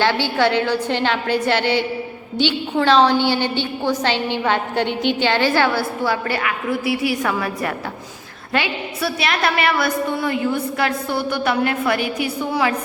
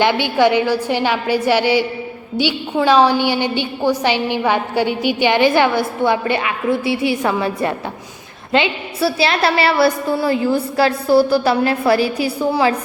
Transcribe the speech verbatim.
ગુલાબી કરેલો છે અને આપણે જ્યારે દિક ખૂણાઓની અને દિક કોસાઇનની વાત કરી હતી ત્યારે જ આ વસ્તુ આપણે આકૃતિથી સમજ્યા હતા, રાઈટ. સો ત્યાં તમે આ વસ્તુનો યુઝ કરશો તો તમને ફરીથી શું મળશે?